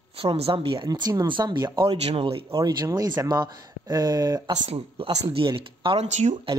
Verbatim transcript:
from Zambia. انتي من زامبيا originally originally زعما أصل الأصل ديالك. aren't you